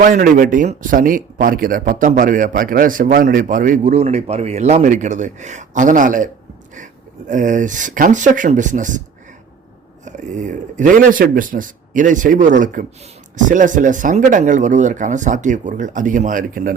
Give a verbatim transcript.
செவ்வாயினுடைய வீட்டையும் சனி பார்க்கிறார், பத்தாம் பார்வையை பார்க்கிறார். செவ்வாயினுடைய பார்வை, குருவினுடைய பார்வை எல்லாம் இருக்கிறது. அதனால் construction business, real estate business இதை செய்பவர்களுக்கு சில சில சங்கடங்கள் வருவதற்கான சாத்தியக்கூறுகள் அதிகமாக இருக்கின்றன.